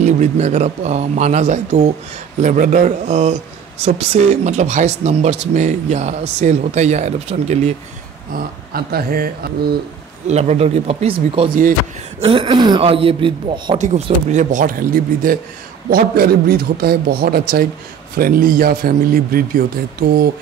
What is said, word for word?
Breed में अगर आप आ, माना जाए तो लेब्राडोर सबसे मतलब हाईएस्ट नंबर्स में या सेल होता है या एडॉप्शन के लिए आ, आता है लेब्राडोर की पपीज़, बिकॉज ये और ये ब्रीड बहुत ही खूबसूरत ब्रीड है, बहुत हेल्दी ब्रीड है, बहुत प्यारी ब्रीड होता है, बहुत अच्छा एक फ्रेंडली या फैमिली ब्रीड भी होता है। तो